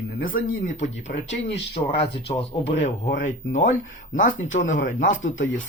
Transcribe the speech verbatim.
Незамінні події. Причині, що в разі чогось обрив горить ноль, у нас нічого не горить. У нас тут є